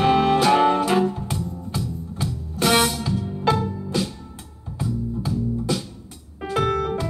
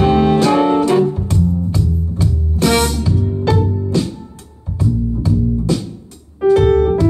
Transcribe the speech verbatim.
(no speech)